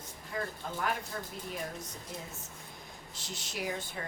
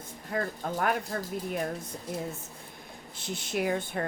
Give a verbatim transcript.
her, a lot of her videos is she shares her